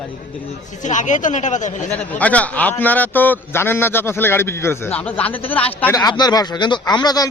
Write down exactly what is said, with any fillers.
আচ্ছা, আপনারা তো জানেন না যে আপনার ছেলে গাড়ি বিক্রি করেছে? আপনার ভাষা, কিন্তু আমরা